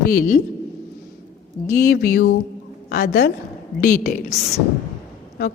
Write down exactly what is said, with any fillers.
will give you other details.